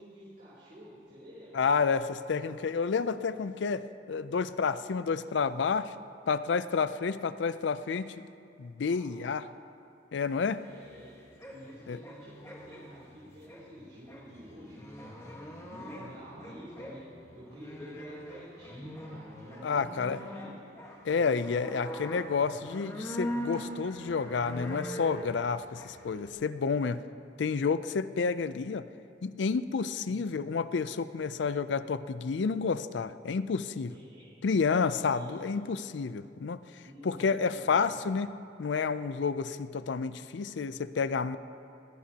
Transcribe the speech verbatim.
Ah, essas técnicas, eu lembro até como que é, eh, dois para cima, dois para baixo, para trás, para frente, para trás, para frente, B e A. É, não é? É. Ah, cara, é, e é, é aquele negócio de, de ser gostoso de jogar, né? Não é só gráfico, essas coisas, é ser bom mesmo. Tem jogo que você pega ali, ó, e é impossível uma pessoa começar a jogar Top Gear e não gostar. É impossível. Criança, adulto, é impossível. Não- porque é fácil, né? Não é um jogo assim totalmente difícil. Você pega a